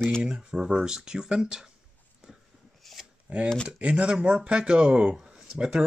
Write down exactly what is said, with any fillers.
Lean Reverse Cufant. And another Morpeko. It's my third